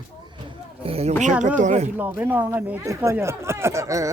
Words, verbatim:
用xe cắt to đấy.